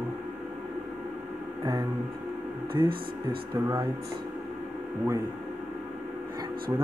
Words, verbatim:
and this is the right way. So